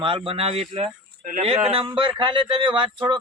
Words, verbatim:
માલ બનાવી એટલે એક નંબર. ખાલી તમે વાત છોડો,